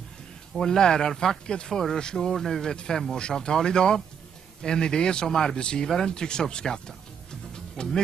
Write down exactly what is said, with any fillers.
Och lärarfacket föreslår nu ett femårsavtal idag. En idé som arbetsgivaren tycks uppskatta. Och